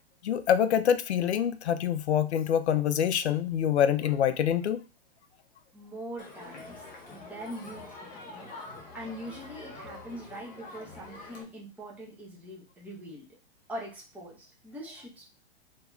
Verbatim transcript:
You ever get that feeling that you walked into a conversation you weren't invited into? More times than you think. And usually it happens right before something important is re- revealed or exposed. This should